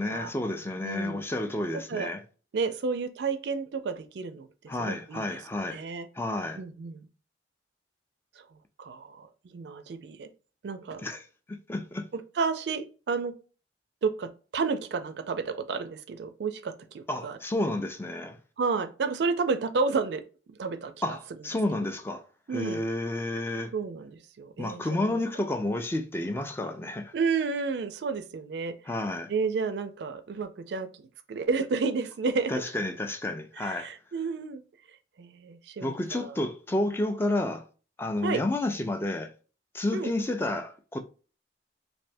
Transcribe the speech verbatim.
ね、そうですよね。おっうん。しゃる通りでだから、すね。ね、そういう体験とかできるのってすごはいはいくいいですよはい。ね。うんうはい。ん。そうか、いいな、ジビエ。なんか、昔、あの、どっかタヌキかなんか食べたことあるんですけど、美味しかった記憶があ、ある。そうなんですね。はい。なんかそれ多分高尾山で食べた気があ、するんでそうなんすけど。ですか。へうん。え。そうなんですよ。ま、ええ、じゃあ熊の肉となんかかも美味しいって言いますからね。うんうん、そうですよね。はい。ええ、じゃあなんか、うまくジャーキー作れるといいですね。確かに確かに、はい。うんうん。ええ、趣味僕ちょっか。と東京から、あの、はい。山梨まで通勤しうん。てたこ